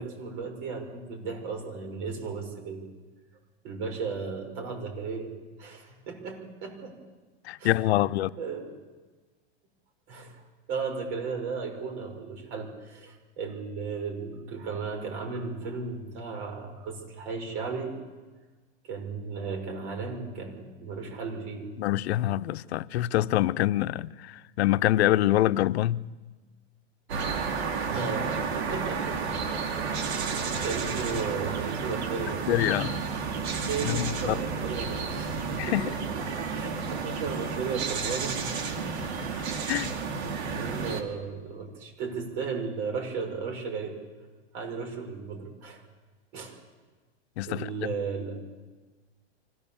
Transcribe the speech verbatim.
اسمه دلوقتي هتموت من الضحك اصلا يعني من اسمه بس كده. الباشا طلعت زكريا. يا نهار ابيض. طلعت زكريا ده ايقونه ملوش حل. ال- كمان كان عامل فيلم بتاع قصة الحي الشعبي. كان كان عالمي، كان ملوش حل فيه. ما مش يا نهار ابيض يا اسطى، شفت يا اسطى لما كان لما كان بيقابل الولد الجربان. اه. كان اسمه ميكي مافيا. سريع. ميكي مافيا. ميكي مافيا الجربان. بيقول له انت ش- أنت تستاهل رشة رشة جاية. قعد يرشه بالبودرة. يا اسطى في ال- حاجات.